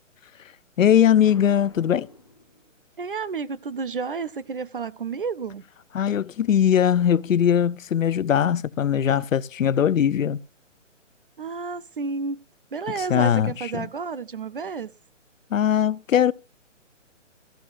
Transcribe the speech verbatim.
Ei, amiga, tudo bem? Ei, amigo, tudo jóia? Você queria falar comigo? Ah, eu queria, eu queria que você me ajudasse a planejar a festinha da Olivia. Ah, sim. O que que você Beleza, aí você quer fazer acha? agora, de uma vez? Ah, quero,